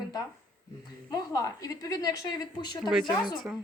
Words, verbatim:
Могла. І відповідно, якщо я відпущу так зразу,